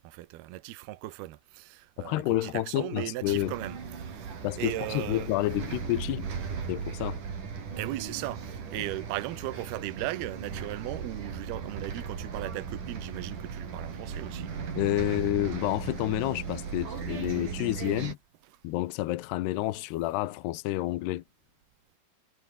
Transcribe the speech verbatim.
en fait, euh, natif francophone. Après, euh, pour le français, accent, mais natif que, quand même. Parce que et le français, euh... vous parler depuis petit, c'est pour ça. Et oui, c'est ça. Et euh, par exemple, tu vois, pour faire des blagues, naturellement, ou je veux dire, à mon avis, quand tu parles à ta copine, j'imagine que tu lui parles en français aussi. Euh, bah, en fait, on mélange parce qu'elle est tunisienne, donc ça va être un mélange sur l'arabe, français et anglais.